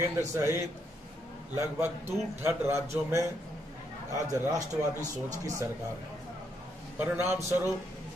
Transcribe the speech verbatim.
केंद्र सहित लगभग टूट राज्यों में आज राष्ट्रवादी सोच की सरकार है। परिणाम स्वरूप